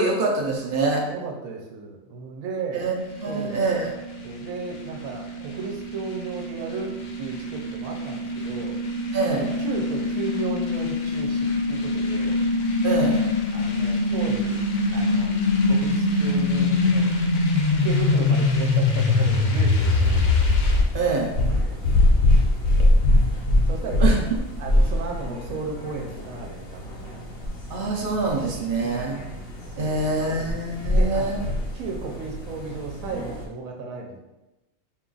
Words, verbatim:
良かったですね。良かったです。で、ええでなんか国立競技場でやるっていうチケットもあったんですけど、ええ、急遽休業による中止っていうことで、ええ、あの当時あの国立競技場の池袋まで到達したところで入手して、ええ、そしたらあのその後のソウル公演ですから。ああ、そうなんですね。えー、で旧国立競技場最後の大型ライブ